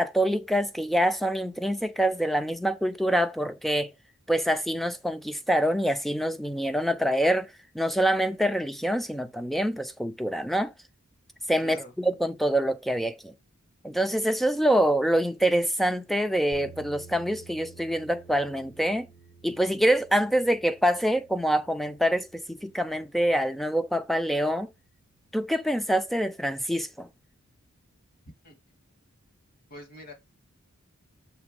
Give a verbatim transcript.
católicas que ya son intrínsecas de la misma cultura porque pues así nos conquistaron y así nos vinieron a traer no solamente religión, sino también pues cultura, ¿no? Se Claro. mezcló con todo lo que había aquí. Entonces, eso es lo, lo interesante de pues, los cambios que yo estoy viendo actualmente. Y pues si quieres, antes de que pase como a comentar específicamente al nuevo Papa Leo, ¿tú qué pensaste de Francisco? Pues mira.